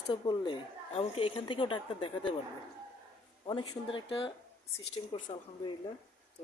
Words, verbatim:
পড়লে এমনকি এখান থেকেও ডাক্তার দেখাতে পারবে। অনেক সুন্দর একটা সিস্টেম করছে আলহামদুলিল্লাহ।